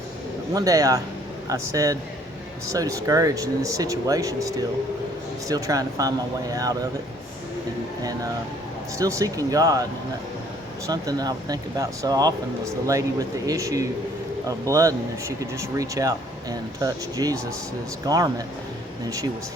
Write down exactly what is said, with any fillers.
One day I, I said, I was so discouraged in this situation still, still trying to find my way out of it, and, and uh, still seeking God. And that, something that I would think about so often was the lady with the issue of blood, and if she could just reach out and touch Jesus' garment, then she was